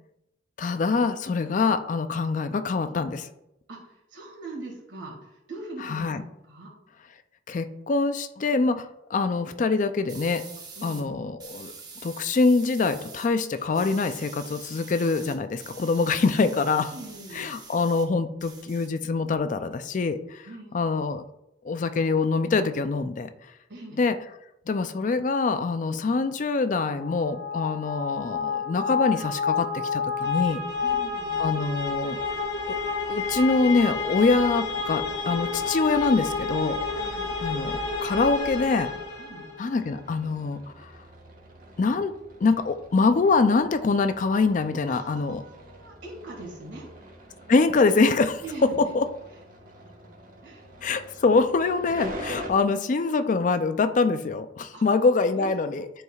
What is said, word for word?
ただ、それが、あの、考えが変わったんです。あ、そうなんですか。どういう風に変わっはい。たんですか？結婚して、ま、あの、ふたりだけでね、あええ。の、独身時代と大して変わりない生活を続けるじゃないですか、子供がいないから。ええええ。あの、ほんと休日もダラダラだし、ええ。あの、お酒を飲みたい時は飲んで。ええ。で、でもそれが、あの、さんじゅうだいも、あの、半ばに差し掛かってきた時に、ええ。あの、ううちのね、親が、あの、父親なんですけど、ええ。あの、カラオケで、ええ。なんだっけな、あの、なんなんか、お孫はなんでこんなに可愛いんだみたいな、ああのあ、演歌ですね。演歌です、演歌。ええ。そう。それをね、あの、親族の前で歌ったんですよ。あ、孫がいないのに。